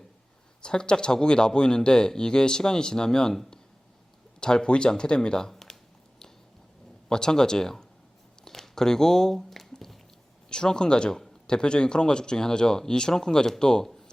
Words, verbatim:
살짝 자국이 나 보이는데 이게 시간이 지나면 잘 보이지 않게 됩니다. 마찬가지예요. 그리고 슈렁큰 가죽, 대표적인 크롬 가죽 중에 하나죠. 이 슈렁큰 가죽도